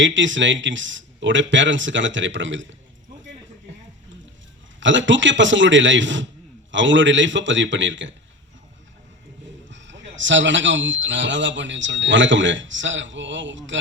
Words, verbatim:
Eighties nineteens உடைய பேரண்ட்ஸுக்கான திரைப்படம் இது. அதான் டூ கே பசங்களுடைய லைஃப், அவங்களுடைய லைஃப்பை பதிவு பண்ணியிருக்கேன். சார் வணக்கம், நான் ராதா பாண்டியன் சொல்கிறேன். வணக்கம்ண்ணே சார்.